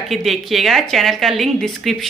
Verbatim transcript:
कि देखिएगा। चैनल का लिंक डिस्क्रिप्शन